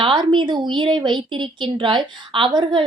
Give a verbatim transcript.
யார் மீது உயிரை வைத்திருக்கின்றாய் அவர்கள்